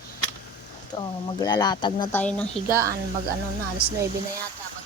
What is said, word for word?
So, maglalatag na tayo ng higaan. Mag ano na, alas nuwebe na yata. Mag